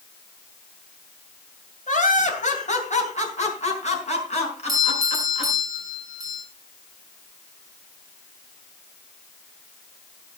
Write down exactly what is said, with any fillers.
(no speech)